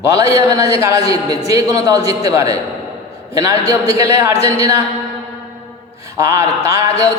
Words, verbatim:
বলাই যাবে না যে কারা জিতবে, যে কোনো দল জিততে পারে। পেনাল্টি অবধি গেলে আর্জেন্টিনা, আর তার আগে